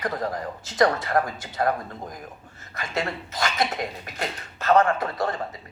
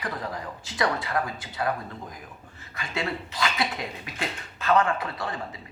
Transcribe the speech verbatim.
태도잖아요. 진짜 우리 잘하고 지금 잘하고 있는 거예요. 갈 때는 깨끗해야 돼. 밑에 밥 하나 떨어지면 안 됩니다.